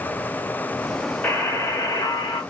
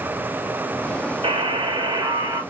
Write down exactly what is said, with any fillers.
(no speech)